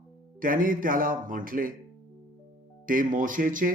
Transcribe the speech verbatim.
त्याने त्याला म्हटले, ते मोशेचे